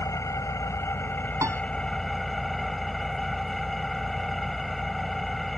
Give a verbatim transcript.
(no speech)